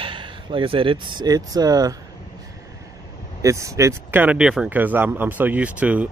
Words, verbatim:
like I said, it's it's uh it's it's kind of different because I'm I'm so used to